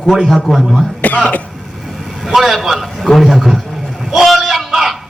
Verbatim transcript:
ಕೋಳಿ ಹಾಕುವ ಕೋಳಿ ಹಾಕುವ ಕೋಳಿ ಹಾಕುವ ಕೋಳಿ ಅನ್ನ